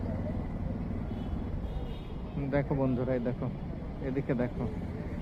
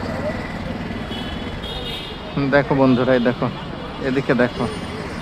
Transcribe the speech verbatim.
দেখো বন্ধুরা, দেখো এদিকে দেখো,